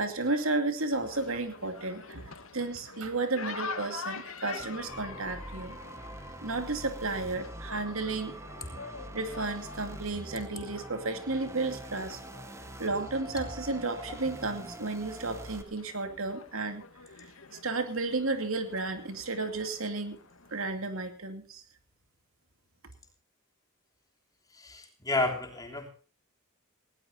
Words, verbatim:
Customer service is also very important since you are the middle person, customers contact you, not the supplier. Handling refunds, complaints, and delays professionally builds trust. Long term success in dropshipping comes when you stop thinking short term and start building a real brand instead of just selling random items. Yeah, but I know